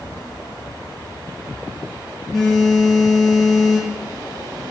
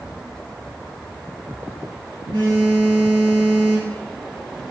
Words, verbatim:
(no speech)